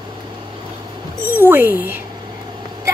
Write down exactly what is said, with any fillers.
Wait.